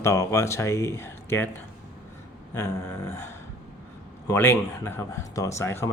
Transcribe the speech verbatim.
ต่อก็ใช้แก๊สหัวเร่งนะครับต่อสายเข้ามา